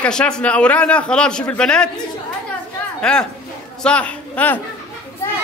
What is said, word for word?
كشفنا اوراقنا خلاص. شوف البنات ها صح ها